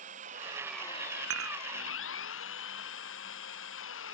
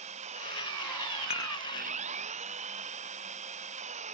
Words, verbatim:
(no speech)